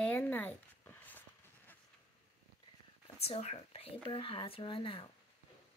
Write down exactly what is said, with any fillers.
day and night until her paper has run out.